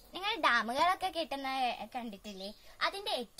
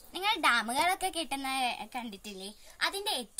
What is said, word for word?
നിങ്ങൾ ഡാമുകളൊക്കെ കെട്ടുന്ന കണ്ടിട്ടില്ലേ? അതിന്റെ